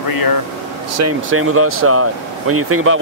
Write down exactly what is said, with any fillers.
every year. Same, same with us. Uh, when you think about